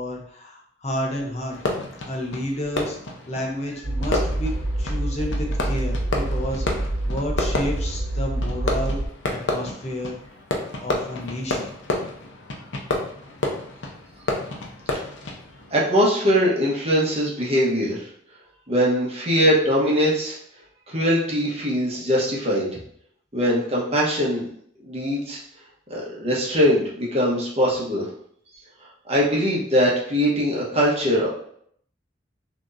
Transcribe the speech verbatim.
or harden heart. A leader's language must be chosen with care because what shapes the moral atmosphere of a nation. Atmosphere influences behavior. When fear dominates, cruelty feels justified. When compassion leads, uh, restraint becomes possible. I believe that creating a culture